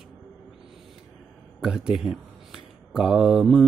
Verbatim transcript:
कहते हैं काम